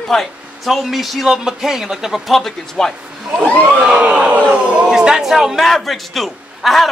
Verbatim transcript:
Pike told me she loved McCain like the Republican's wife. Because that's how Mavericks do. I had a